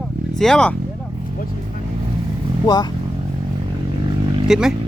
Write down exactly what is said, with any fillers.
เสียป่ะหัวติดไหม